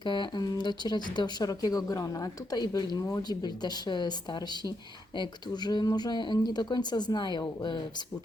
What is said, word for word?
docierać do szerokiego grona. Tutaj byli młodzi, byli też starsi, którzy może nie do końca znają współczesne